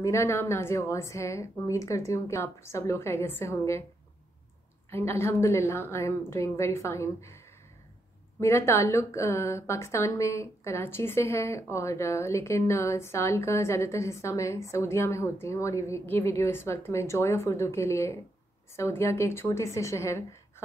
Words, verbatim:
मेरा नाम नाज़िया गौस है। उम्मीद करती हूँ कि आप सब लोग खैरियत से होंगे एंड अल्हम्दुलिल्लाह I am doing very fine. मेरा ताल्लुक़ पाकिस्तान में कराची से है और लेकिन साल का ज़्यादातर हिस्सा मैं सऊदीया में होती हूँ और ये ये वीडियो इस वक्त मैं जॉय ऑफ उर्दू के लिए सऊदीया के एक छोटे से शहर